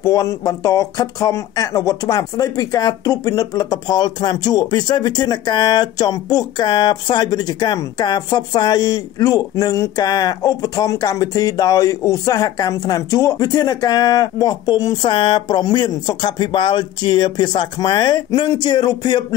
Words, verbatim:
ពន្ធបន្តខិតខំអនុវត្តច្បាប់ស្តីពីការត្រួតពិនិត្យផលិតផលថ្នាំជក់ពិសេសវិធានការចំពោះការផ្សាយពាណិជ្ជកម្មការផ្សព្វផ្សាយលក់និងការឧបត្ថម្ភកម្មវិធីដោយឧស្សាហកម្មថ្នាំជក់វិធានការបោះពុម្ពសារព្រមានសុខាភិបាលជាភាសាខ្មែរនិងជារូបភាព